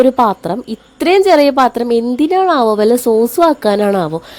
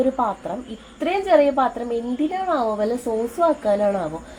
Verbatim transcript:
ഒരു പാത്രം, ഇത്രയും ചെറിയ പാത്രം എന്തിനാണാവോ? വല്ല സോസും ആക്കാനാണാവോ?